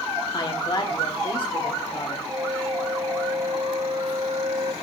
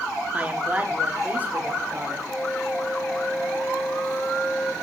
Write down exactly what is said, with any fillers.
I am glad you are pleased with it, Carter.